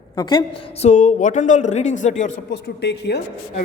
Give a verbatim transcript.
Okay, so what and all readings that you are supposed to take here?